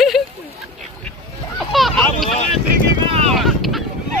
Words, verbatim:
I was not picking up.